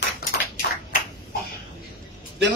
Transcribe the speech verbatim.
(no speech)